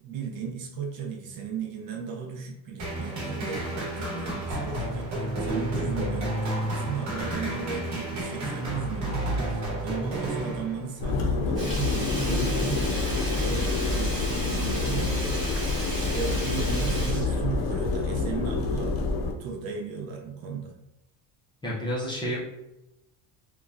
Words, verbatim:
Bildiğin İskoçya Ligi senin liginden daha düşük bir lig. Yani Premier Lig'in senin üç yüz milyonluk takımısın. Adamların yedi seksen dokuz milyon. Yani bakıyorsun adamların sadece senin aklına turda eğiliyorlar bu konuda. Ya biraz da şey